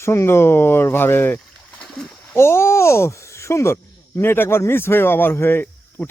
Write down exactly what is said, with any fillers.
সুন্দরভাবে ও সুন্দর নেট একবার মিস হয়ে আবার হয়ে